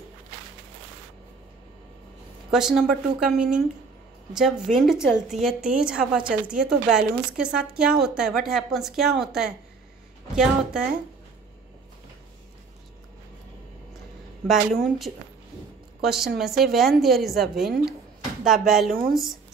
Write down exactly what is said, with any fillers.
Question number two का meaning, जब wind चलती है, तेज हवा चलती है तो बैलून्स के साथ क्या होता है? व्हाट हैपन्स, क्या होता है? क्या होता है? बैलून क्वेश्चन में से when there is a wind the balloons